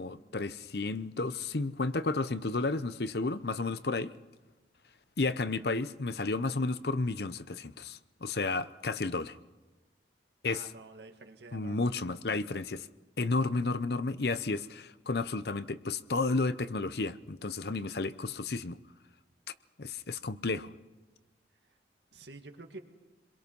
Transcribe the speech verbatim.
trescientos cincuenta cuatrocientos dólares, no estoy seguro, más o menos por ahí. Y acá en mi país me salió más o menos por un millón setecientos. O sea, casi el doble. Ah, Es no, la diferencia es enorme. mucho más. La diferencia es enorme, enorme, enorme. Y así es con absolutamente, pues todo lo de tecnología. Entonces a mí me sale costosísimo. Es, es complejo. Sí, yo creo que